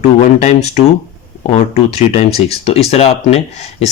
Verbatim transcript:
To one times to और to three times six. तो इस तरह आपने इस